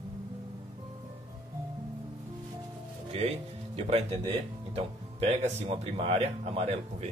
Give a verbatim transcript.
Ok? Deu para entender? Então, pega-se uma primária, amarelo com verde.